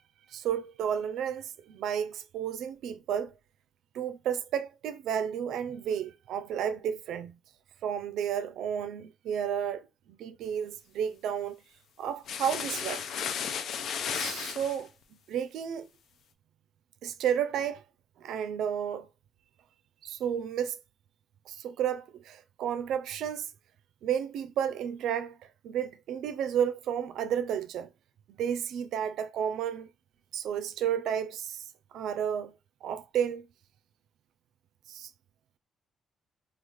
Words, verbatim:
So tolerance by exposing people to perspective, value, and way of life different from their own. Here are details breakdown of how this works. So breaking stereotype and uh, so mis so corrup- corruptions when people interact with individual from other culture, they see that a common so stereotypes are uh, often